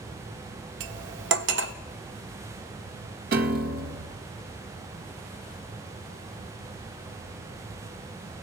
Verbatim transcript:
(no speech)